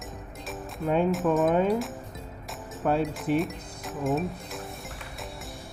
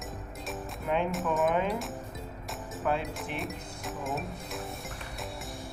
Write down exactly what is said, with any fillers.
nine point five six ohms.